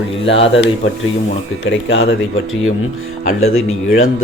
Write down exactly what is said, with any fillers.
இல்லாததை பற்றியும் உனக்கு கிடைக்காததை பற்றியும் அல்லது நீ இழந்து